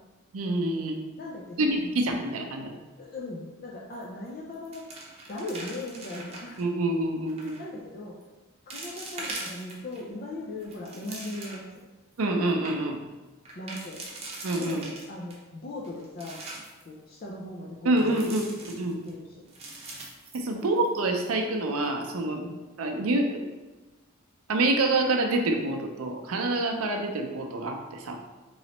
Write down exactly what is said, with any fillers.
うんうんうん。ウニ好きじゃんみたいな感じなの？ううん。なんか、あ、ナイアガラだよねみたいなうんうんうんうんうん。なんだけど、カナダ大陸から見ると、いわゆるほら、同じやつうんうんうんうん。なわけ。うんうで、ん。あの、ボートでさ、こう、下の方までこう、うんうんうんうんう行ん。けるし。え、そのボートで下行くのは、その、あニュー、アメリカ側から出てるボートとカナダ側から出てるボートがあってさ、